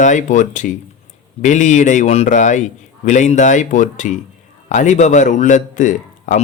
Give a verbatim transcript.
தாய் போற்றி, வெளியிடை ஒன்றாய் விளைந்தாய் போற்றி, அழிபவர் உள்ளத்து